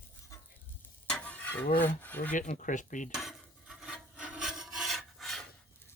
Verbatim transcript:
So we're, we're getting crispied.